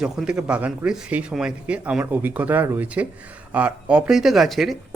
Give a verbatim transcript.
যখন থেকে বাগান করি সেই সময় থেকে আমার অভিজ্ঞতা রয়েছে। আর অপরাজিতা গাছের